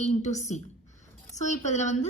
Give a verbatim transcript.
into C. So இப்போ இதில் வந்து